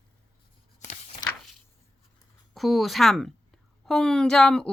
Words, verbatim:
구 삼. 홍점